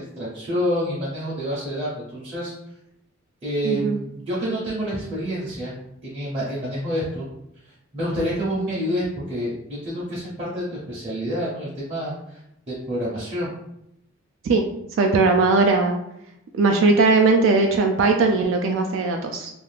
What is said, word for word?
extracción y manejo de base de datos. Entonces, eh, Ujú. yo que no tengo la experiencia en el, ma- el manejo de esto, me gustaría que vos me ayudes porque yo entiendo que esa es parte de tu especialidad, ¿no? El tema de programación. Sí, soy programadora mayoritariamente, de hecho, en Python y en lo que es base de datos.